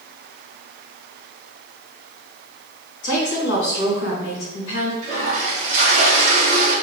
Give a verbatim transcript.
Take some lobster or crab meat and pound it.